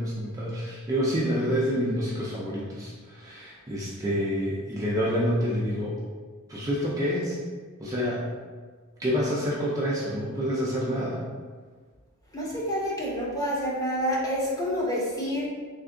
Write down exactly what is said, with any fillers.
hemos comentado. Le digo: "Sí, la verdad es de mis músicos favoritos". Este, y le doy la nota y le digo: "Pues, ¿esto qué es? O sea, ¿qué vas a hacer contra eso? No puedes hacer nada". Más allá de que no puedo hacer nada, es como decir